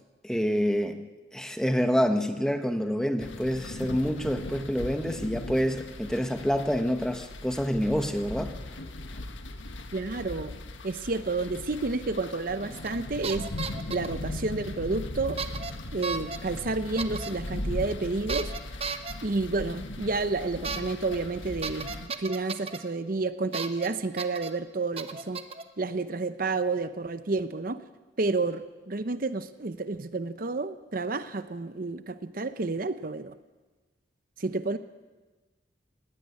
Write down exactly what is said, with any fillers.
Eh, es, es verdad, ni siquiera cuando lo vendes, puedes hacer mucho después que lo vendes y ya puedes meter esa plata en otras cosas del negocio, ¿verdad? Claro, es cierto, donde sí tienes que controlar bastante es la rotación del producto, eh, calzar bien los, la cantidad de pedidos y bueno, ya la, el departamento obviamente de finanzas, tesorería, contabilidad se encarga de ver todo lo que son las letras de pago de acuerdo al tiempo, ¿no? Pero realmente nos, el, el supermercado trabaja con el capital que le da el proveedor. Si te pones